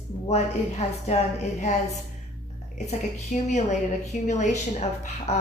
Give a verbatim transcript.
what it has done, it has, it's like accumulated, accumulation of uh,